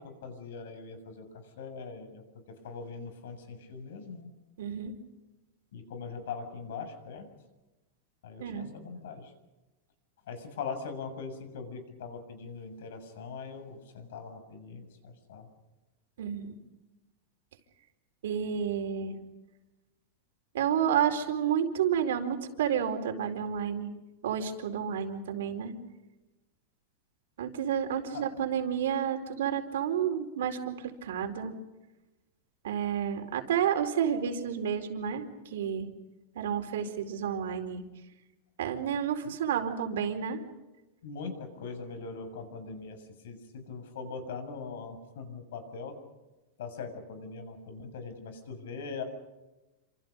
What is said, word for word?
Eu fazia, eu ia fazer o café, porque eu ficava ouvindo no fone sem fio mesmo. Uhum. E como eu já estava aqui embaixo, perto, aí eu é. tinha essa vantagem. Aí se falasse alguma coisa assim que eu via que estava pedindo interação, aí eu sentava rapidinho, disfarçava. Uhum. E eu acho muito melhor, muito superior o trabalho online, ou estudo online também, né? Antes, antes da pandemia, tudo era tão mais complicado. É, até os serviços mesmo, né, que eram oferecidos online, é, não funcionavam tão bem, né? Muita coisa melhorou com a pandemia. Se, se, se tu for botar no, no papel, tá certo, a pandemia matou muita gente, mas se tu vê